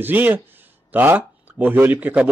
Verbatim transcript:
tá? Morreu ali porque acabou